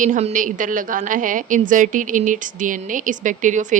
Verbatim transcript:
इन हमने इधर लगाना है इंसर्टेड इन इट्स डीएनए, इस बैक्टीरियोफेज